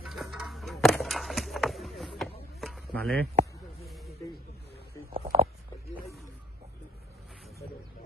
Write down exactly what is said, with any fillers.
Vale.